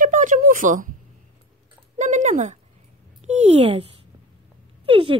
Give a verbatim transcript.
About a mover. Nama nama. Yes. This is a